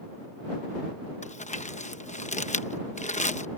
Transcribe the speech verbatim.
(no speech)